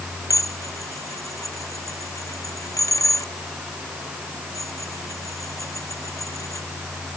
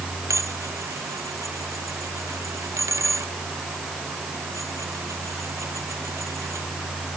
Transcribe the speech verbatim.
(no speech)